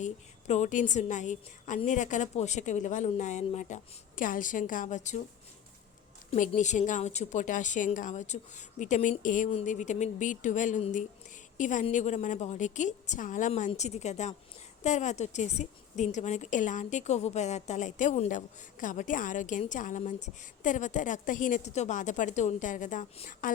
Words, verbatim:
Proteins ఉన్నాయి, అన్ని రకాల పోషక విలువలు ఉన్నాయన్నమాట. కాల్షియం కావచ్చు, మెగ్నీషియం కావచ్చు, పొటాషియం కావచ్చు, విటమిన్ ఏ ఉంది, విటమిన్ బి ట్వెల్వ్ ఉంది. ఇవన్నీ కూడా మన బాడీకి చాలా మంచిది కదా. తర్వాత వచ్చేసి దీంట్లో మనకు ఎలాంటి కొవ్వు పదార్థాలు అయితే ఉండవు కాబట్టి ఆరోగ్యానికి చాలా మంచిది. తర్వాత రక్తహీనతతో బాధపడుతూ ఉంటారు కదా,